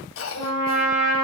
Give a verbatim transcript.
(no speech)